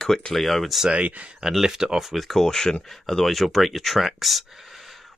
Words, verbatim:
quickly, I would say, and lift it off with caution. Otherwise you'll break your tracks.